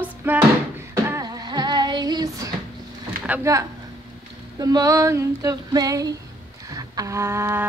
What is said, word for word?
my eyes, I've got the month of May. I